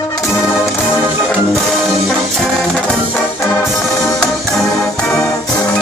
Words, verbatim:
(no speech)